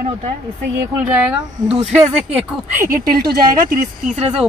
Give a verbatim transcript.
होता है, इससे ये खुल जाएगा, दूसरे से ये ये टिल्ट हो जाएगा, तीसरे से